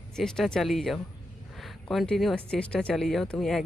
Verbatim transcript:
চেষ্টা চালিয়ে যাও, কন্টিনিউয়াস চেষ্টা চালিয়ে যাও। তুমি এক